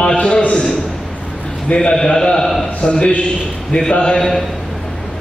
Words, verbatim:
आचरण से देना ज्यादा संदेश देता है।